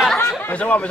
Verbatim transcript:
Phải sao không?